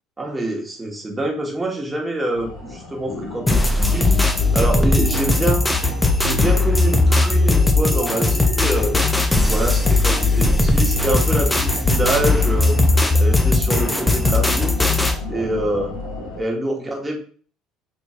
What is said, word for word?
Ah mais c'est c'est dingue parce que moi j'ai jamais, heu, justement fréquenté Skip. Alors et j'ai bien j'ai bien connu une truie une fois dans ma vie, heu, voilà, c'était quand j'étais petit, c'était un peu la truie du village, heu, elle était sur le côté de la route et heu et elle nous regardait